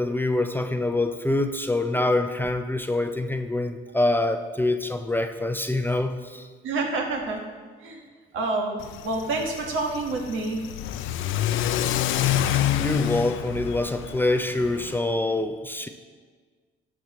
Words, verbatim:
We were talking about food, so now I'm hungry. So I think I'm going uh, to eat some breakfast. You know. You're welcome. It was a pleasure. So see